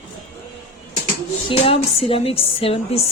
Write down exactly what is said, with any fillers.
Siam ceramic seven piece